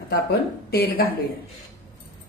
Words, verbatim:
आता आपण तेल घालूया.